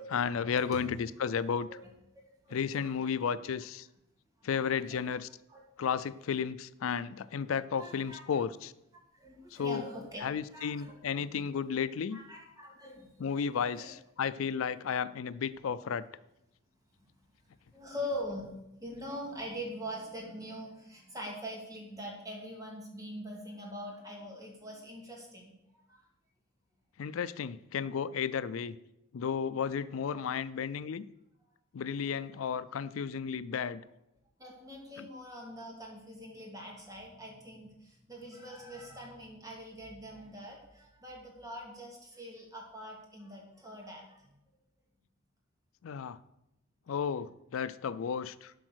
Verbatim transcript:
and we are going to discuss about recent movie watches, favorite genres, classic films, and the impact of film scores. Yeah, So, have you okay. seen anything good lately? Movie wise, I feel like I am in a bit of rut. Oh, you know, I did watch that new sci-fi flick that everyone's been buzzing about. I wa- it was interesting. Interesting, can go either way. Though, was it more mind bendingly brilliant or confusingly bad? Definitely more on the confusingly bad side. I think the visuals were stunning. I will get them that, but the plot just fell apart in the third act. Ah, oh, that's the worst.